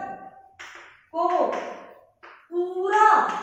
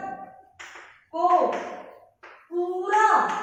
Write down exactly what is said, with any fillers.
को पूरा